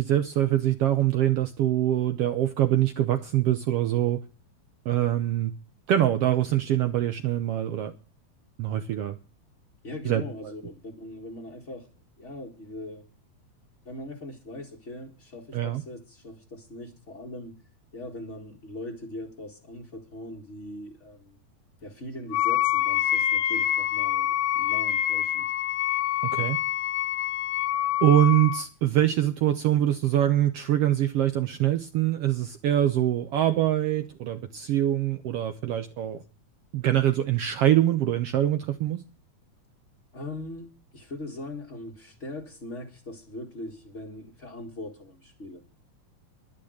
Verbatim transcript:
Selbstzweifel sich darum drehen, dass du der Aufgabe nicht gewachsen bist oder so. Ähm, genau, daraus entstehen dann bei dir schnell mal oder häufiger. Ja, genau. Also, wenn man, wenn man einfach, ja, diese, wenn man einfach nicht weiß, okay, schaffe ich ja. das jetzt, schaffe ich das nicht, vor allem, ja, wenn dann Leute dir etwas anvertrauen, die ähm, ja viel in dich setzen, dann ist das natürlich nochmal mehr enttäuschend. Okay. Und welche Situation würdest du sagen, triggern sie vielleicht am schnellsten? Ist es eher so Arbeit oder Beziehung oder vielleicht auch generell so Entscheidungen, wo du Entscheidungen treffen musst? Ähm, ich würde sagen, am stärksten merke ich das wirklich, wenn Verantwortung im Spiel ist.